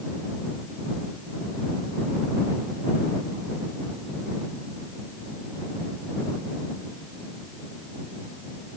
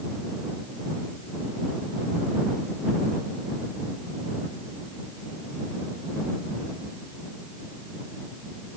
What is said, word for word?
(no speech)